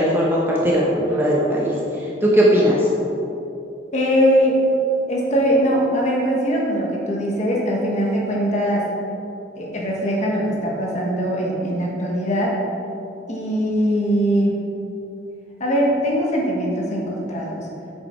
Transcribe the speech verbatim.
forma parte de la cultura del país. ¿Tú qué opinas? Eh, estoy no, a ver, coincido con lo que tú dices, al final de cuentas, eh, reflejan lo que está pasando en en la actualidad. Y, a ver, tengo sentimientos encontrados.